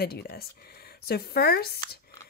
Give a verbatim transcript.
I do this. So first,